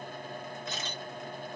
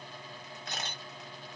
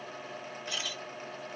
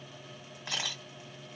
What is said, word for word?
(no speech)